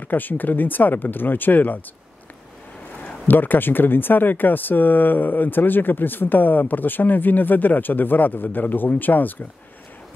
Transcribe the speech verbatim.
ca și încredințare pentru noi ceilalți. Doar ca și încredințare, ca să înțelegem că prin Sfânta Împărtășanie vine vederea cea adevărată, vederea duhovnicească.